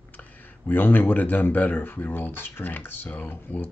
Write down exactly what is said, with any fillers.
We only would have done better if we rolled strength, so we'll